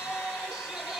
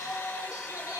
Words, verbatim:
(no speech)